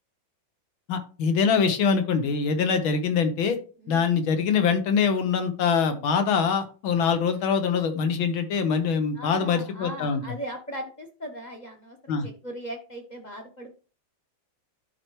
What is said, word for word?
ఆ! ఏదైనా విషయం అనుకోండి. ఏదైనా జరిగిందంటే, హ్మ్. దాన్ని జరిగిన వెంటనే ఉన్నంత బాధ ఒక నాలుగు రోజుల తర్వాత ఉండదు. మనిషి ఏంటంటే మన్ ఆ! బాధ ఆ! మర్చిపోతా ఉంటాడు. అదే అప్పుడనిపిస్తదా? అయ్య! ఆ! అనవసరంగా ఎక్కువ రియాక్ట్ అయిపోయి బాధపడి